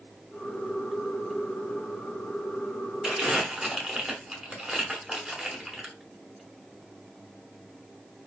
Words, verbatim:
(no speech)